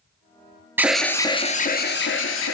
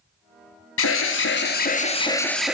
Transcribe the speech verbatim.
(no speech)